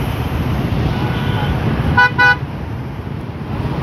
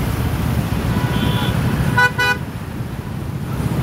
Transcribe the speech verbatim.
(no speech)